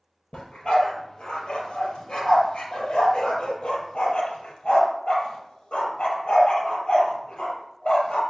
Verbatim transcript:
(no speech)